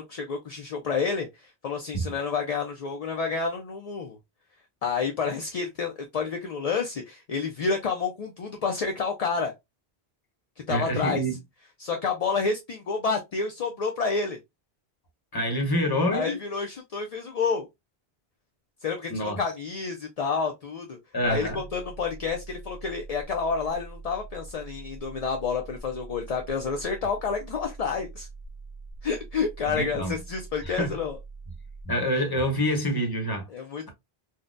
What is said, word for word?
chegou e cochichou pra ele, falou assim, se nós não vai ganhar no jogo, nós vai ganhar no, no murro. Aí parece que ele tem, pode ver que no lance, ele vira com a mão com tudo pra acertar o cara que tava atrás. Só que a bola respingou, bateu e sobrou pra ele. Aí ele virou, né? Aí ele virou e chutou e fez o gol. Você lembra que ele tirou camisa e tal, tudo. É. Aí ele contando no podcast que ele falou que ele, aquela hora lá ele não tava pensando em, em dominar a bola pra ele fazer o gol, ele tava pensando em acertar o cara que tava atrás. Cara, então, você assistiu esse podcast ou não? Eu, eu vi esse vídeo já. É muito